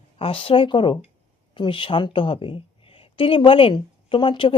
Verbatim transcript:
আশ্রয় করো, তুমি শান্ত হবে। তিনি বলেন, তোমার চোখে